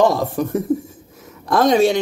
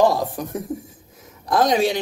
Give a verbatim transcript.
off. I'm going to be in